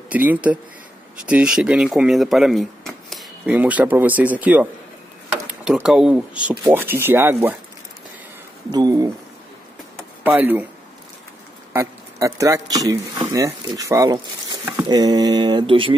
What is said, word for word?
trinta esteja chegando encomenda para mim. Vou mostrar para vocês aqui, ó, trocar o suporte de água do Palio Attractive, né, que eles falam, é, dois mil